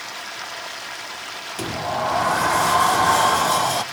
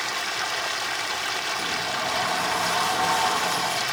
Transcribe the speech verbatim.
(no speech)